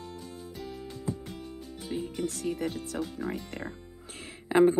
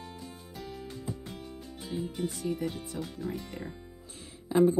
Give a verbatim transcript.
So you can see that it's open right there. I'm going